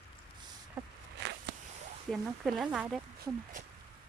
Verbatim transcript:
เสียนน้ำขึ้นแล้วหลายเด้อคน